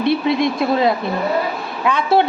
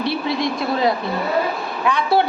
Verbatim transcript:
deep ফ্রিজে ইচ্ছে করে রাখিনি, এত